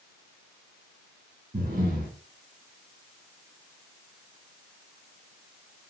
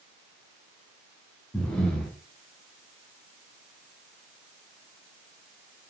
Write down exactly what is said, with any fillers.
Mhm.